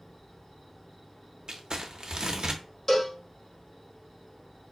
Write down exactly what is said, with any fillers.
(no speech)